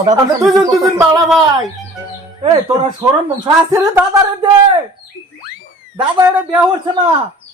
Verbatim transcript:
দাদা দুজন দুজন বাড়া ভাই এই তোরা শরম বংশ আছে রে দাদা রে দে দাদা এটা বিয়ে হচ্ছে না